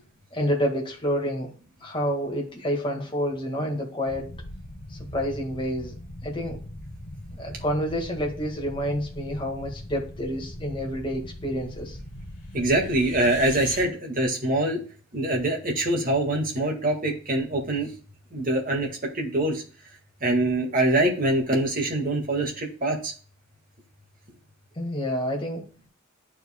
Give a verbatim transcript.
ended up exploring how it life unfolds, you know, in the quiet, surprising ways. I think a conversation like this reminds me how much depth there is in everyday experiences. Exactly. Uh, as I said, the small, the, the, it shows how one small topic can open the unexpected doors. And I like when conversation don't follow strict paths. Yeah, I think